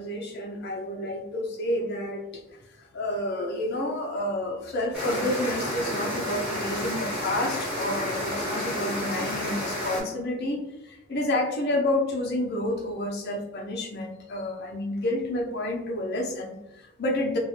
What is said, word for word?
Conversation, I would like to say that uh, you know, uh, self-forgiveness is not about erasing the past or it is not about denying responsibility. It is actually about choosing growth over self-punishment. Uh, I mean, guilt may point to a lesson, but it